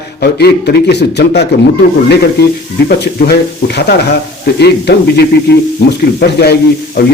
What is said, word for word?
और एक तरीके से जनता के मुद्दों को लेकर के विपक्ष जो है उठाता रहा तो एकदम बीजेपी की मुश्किल बढ़ जाएगी और